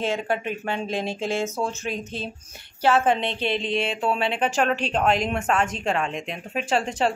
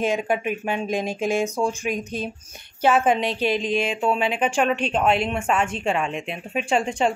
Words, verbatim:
Hair का treatment लेने के लिए सोच रही थी क्या करने के लिए, तो मैंने कहा चलो ठीक है ऑयलिंग मसाज ही करा लेते हैं। तो फिर चलते चलते